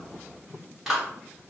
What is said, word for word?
(no speech)